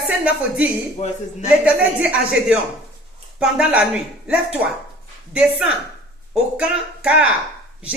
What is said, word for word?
Verset neuf dit, l'Éternel dit à Gédéon, pendant la nuit, lève-toi, descends au camp, car